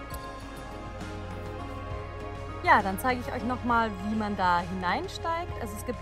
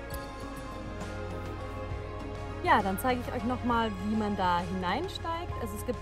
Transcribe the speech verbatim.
Ja, dann zeige ich euch nochmal, wie man da hineinsteigt. Also es gibt